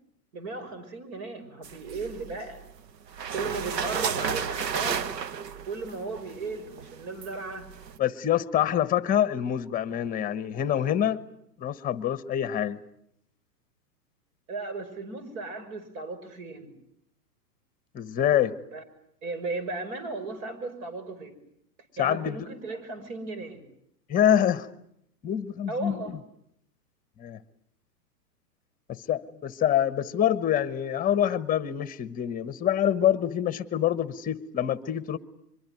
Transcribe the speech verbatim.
ب مية وخمسين جنيه. ما هو بيقل بقى كل ما بيتقرب، كل ما هو بيقل، مش الناس زرعه. بس يا اسطى احلى فاكهه الموز بامانه، يعني هنا وهنا راسها براس اي حاجه. لا بس الموز ساعات بيستعبطوا فيه. ازاي؟ ب- بامانه والله ساعات بيستعبطوا فيه. ساعات يعني انت بد... ممكن تلاقي خمسين جنيه. ياه، موز ب اه خمسين جنيه. والله. ياه. بس بس بس برضه يعني اول واحد بقى بيمشي الدنيا، بس بقى عارف برضه في مشاكل برضه في الصيف لما بتيجي تروح